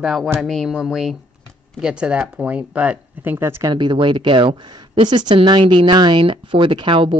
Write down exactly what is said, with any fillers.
about what I mean when we get to that point, but I think that's going to be the way to go. This is to ninety-nine for the cowboy.